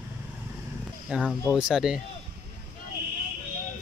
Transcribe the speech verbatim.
यहाँ बहुत सारे